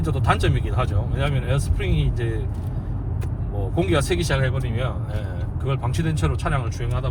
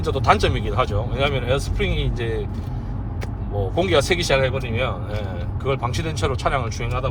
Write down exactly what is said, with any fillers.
저도 단점이긴 하죠. 왜냐하면 에어스프링이 이제 뭐 공기가 새기 시작해버리면 예, 그걸 방치된 채로 차량을 주행하다